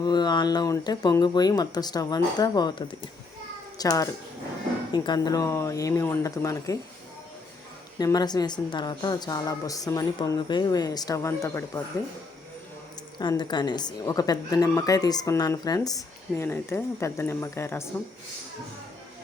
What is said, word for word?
ఆన్లో ఉంటే పొంగిపోయి మొత్తం స్టవ్ అంతా పోతుంది చారు. ఇంకా అందులో ఏమీ ఉండదు మనకి. నిమ్మరసం వేసిన తర్వాత చాలా బొස්සమని పొంగిపోయి స్టవ్ అంతా పడిపోద్ది. అందుకనేసి ఒక పెద్ద నిమ్మకాయ తీసుకున్నాను ఫ్రెండ్స్, నేనైతే పెద్ద నిమ్మకాయ రసం.